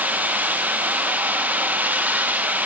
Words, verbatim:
(no speech)